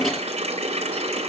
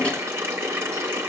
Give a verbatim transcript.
(no speech)